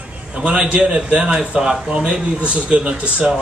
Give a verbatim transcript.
And when I did it, then I thought, well, maybe this is good enough to sell.